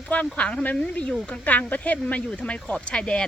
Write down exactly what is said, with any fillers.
กว้างขวางทำไมมันไม่ไปอยู่กลางๆประเทศมันมาอยู่ทำไมขอบชายแดน